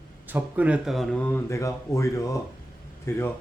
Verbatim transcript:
접근했다가는 내가 오히려 되려